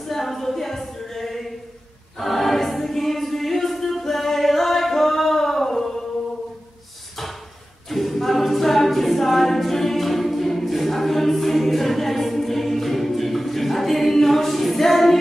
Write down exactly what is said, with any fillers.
sound of yesterday. I miss the games we used to play like oh. I was trapped inside a dream. I couldn't see the destiny. I didn't know she said me.